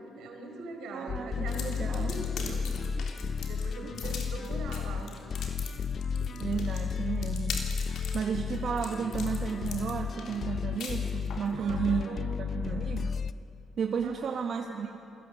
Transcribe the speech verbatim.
É muito legal, é legal. Depois eu vou ter que procurar lá. Verdade, mesmo. Mas a gente falava tentando achar esse negócio, tentando isso, marcadinho pra com os amigos. Depois a gente fala mais sobre